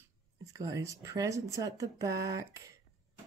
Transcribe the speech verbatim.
It's got his presents at the back.